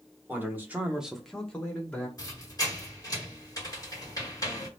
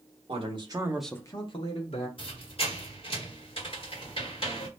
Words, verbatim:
Modern astronomers have calculated that